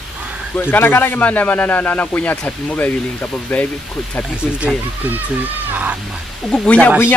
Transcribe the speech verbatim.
kana kana ke mana mana na na kunya tlhapi mo Bibeleng ka bo Bible tlhapi kuntse ha ma o go gunya gunya